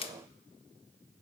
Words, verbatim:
(no speech)